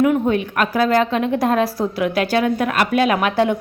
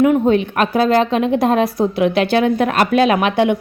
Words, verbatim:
म्हणून होईल. अकरा वेळा कनकधारा स्तोत्र. त्याच्यानंतर आपल्याला माता